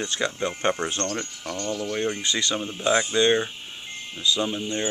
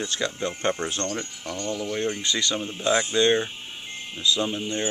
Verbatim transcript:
It's got bell peppers on it all the way. You can see some in the back there. There's some in there.